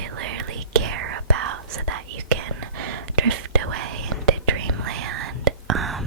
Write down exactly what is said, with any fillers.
particularly care about so that you can drift away into dreamland. Um,